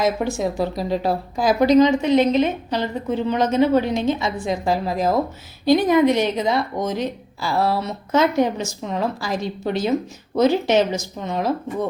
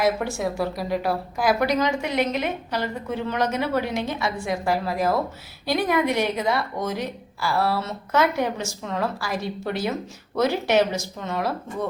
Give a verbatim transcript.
കായപ്പൊടി ചേർത്ത് കൊടുക്കുന്നുണ്ട് കേട്ടോ. കായപ്പൊടി നിങ്ങളടുത്തില്ലെങ്കിൽ നിങ്ങളടുത്ത് കുരുമുളകിന് പൊടി ഉണ്ടെങ്കിൽ അത് ചേർത്താലും മതിയാവും. ഇനി ഞാൻ ഇതിലേക്ക് ഇതാ ഒരു മുക്കാൽ ടേബിൾ സ്പൂണോളം അരിപ്പൊടിയും ഒരു ടേബിൾ സ്പൂണോളം